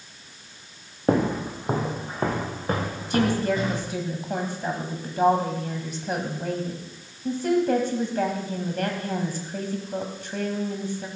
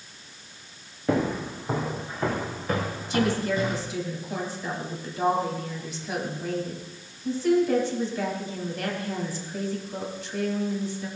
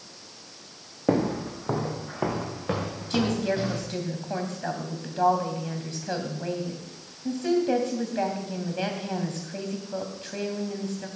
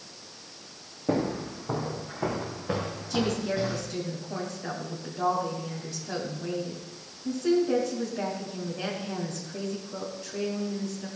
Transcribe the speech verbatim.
Jimmy Scarecrow stood in the corn stubble with the doll baby under his coat and waited, and soon Betsy was back again with Aunt Hannah's crazy quilt trailing in the snow.